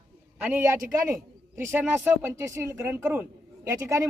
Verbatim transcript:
आणि या ठिकाणी त्रिशरणासह पंचशील ग्रहण करून या ठिकाणी